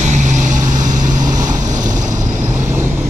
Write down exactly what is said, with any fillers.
(no speech)